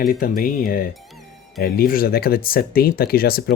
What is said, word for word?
ali também é, é, livros da década de setenta que já se